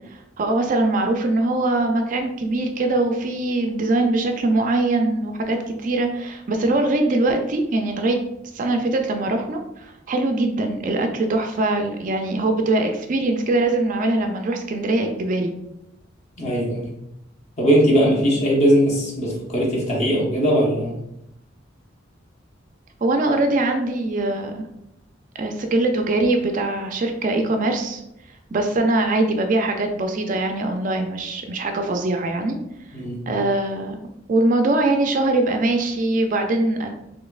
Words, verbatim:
هو مثلا معروف ان هو مكان كبير كده وفيه ديزاين بشكل معين وحاجات كتيرة. بس اللي هو لغاية دلوقتي، يعني لغاية السنة اللي فاتت لما رحنا، حلو جدا، الأكل تحفة. يعني هو بتبقى اكسبيرينس كده لازم نعملها لما نروح اسكندرية إجباري. ايوه ايوه. طب انتي بقى مفيش اي بيزنس بتفكري تفتحيه او كده ولا؟ هو أنا اوريدي عندي آه، سجل تجاري بتاع شركة اي كوميرس، بس أنا عادي ببيع حاجات بسيطة يعني أونلاين، مش مش حاجة فظيعة يعني. مم. آه والموضوع يعني شهر يبقى ماشي، بعدين